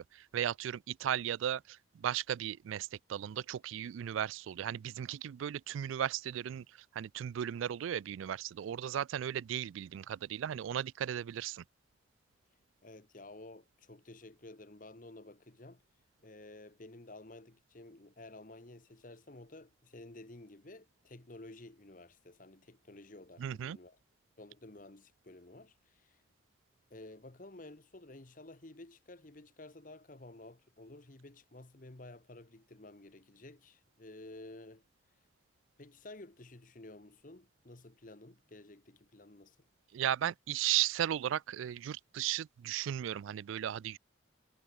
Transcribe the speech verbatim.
Veya atıyorum İtalya'da başka bir meslek dalında çok iyi üniversite oluyor. Hani bizimki gibi böyle tüm üniversitelerin hani tüm bölümler oluyor ya bir üniversitede. Orada zaten öyle değil bildiğim kadarıyla. Hani ona dikkat edebilirsin. Evet ya, o çok teşekkür ederim. Ben de ona bakacağım. Ee, benim de Almanya'da gideceğim, eğer Almanya'yı seçersem, o da senin dediğin gibi teknoloji üniversitesi. Hani teknoloji Hı odaklı bir hı. üniversite. Çoğunlukla mühendislik bölümü var. Ee, bakalım hayırlısı olur. E, İnşallah hibe çıkar. Hibe çıkarsa daha kafam rahat olur. Hibe çıkmazsa benim bayağı para biriktirmem gerekecek. Ee, peki sen yurt dışı düşünüyor musun? Nasıl planın? Gelecekteki planın nasıl? Ya ben işsel olarak e, yurt dışı düşünmüyorum. Hani böyle hadi